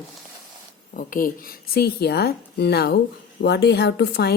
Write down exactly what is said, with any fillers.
Okay, see here, now what do you have to find?